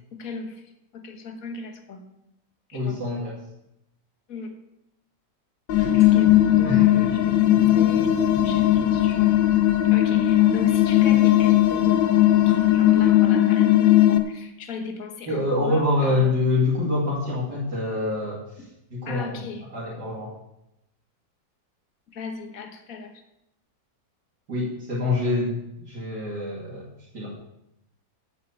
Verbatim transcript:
وكان ف Ok, sua franqueza quoi? Oui, sans graisse. Mmh. OK, donc je vais te poser une prochaine question. OK, donc si tu gagnais un million d'euros, genre là, voilà, tu as un million d'euros, tu vas les dépenser en Heu, au quoi? revoir, heu, Heu du du coup, je dois partir en fait, heu, du coup, ah on OK, allez, au revoir. vas-y, à tout à l'heure. Oui, c'est bon, j'ai j'ai, heu, je suis là.